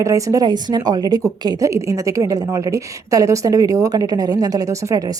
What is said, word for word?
Fried റൈസിൻ്റെ rice ഞാൻ already cook ചെയ്ത് ഇത് ഇന്നത്തേക്ക് വേണ്ടിയല്ല, ഞാൻ ഓൾറെഡി തലേദിവസത്തിൻ്റെ വീഡിയോ കണ്ടിട്ടുണ്ടായിരുന്നു. ഞാൻ തലേദിവസം ഫ്രൈഡ് റൈസ്